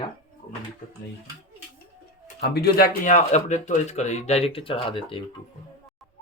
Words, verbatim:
दिक्कत नहीं है। हम वीडियो जाके यहाँ अपडेट तो करे डायरेक्ट चढ़ा देते यूट्यूब पर।